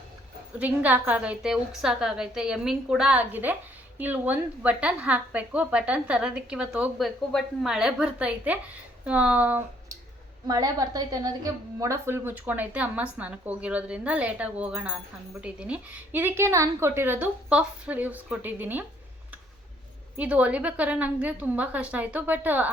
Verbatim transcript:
Ring ಹಾಕಾಗೈತೆ, ಉಕ್ಸ್ ಹಾಕಾಗೈತೆ, hemming ಕೂಡ ಆಗಿದೆ. ಇಲ್ಲಿ ಒಂದು ಬಟನ್ ಹಾಕಬೇಕು, ಬಟನ್ ತರೋದಕ್ಕೆ ಇವತ್ತು ಹೋಗಬೇಕು. ಬಟ್ ಮಳೆ ಬರ್ತೈತೆ ಮಳೆ ಬರ್ತೈತೆ ಅನ್ನೋದಕ್ಕೆ ಮೋಡ ಫುಲ್ ಮುಚ್ಕೊಂಡೈತೆ. ಅಮ್ಮ ಸ್ನಾನಕ್ಕೆ ಹೋಗಿರೋದ್ರಿಂದ ಲೇಟಾಗಿ ಹೋಗೋಣ ಅಂತ ಅಂದ್ಬಿಟ್ಟಿದ್ದೀನಿ. ಇದಕ್ಕೆ ನಾನು ಕೊಟ್ಟಿರೋದು ಪಫ್ ಸ್ಲೀವ್ಸ್ ಕೊಟ್ಟಿದ್ದೀನಿ. ಇದು ಹೊಲಿಬೇಕಾದ್ರೆ ನನಗೆ ತುಂಬ ಕಷ್ಟ ಆಯಿತು. ಬಟ್